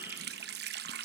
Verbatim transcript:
(no speech)